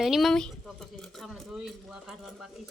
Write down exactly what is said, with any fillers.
એની mummy